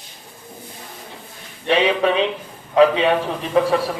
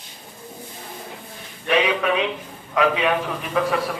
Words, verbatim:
जय प्रवीण और प्रियांशु दीपक सर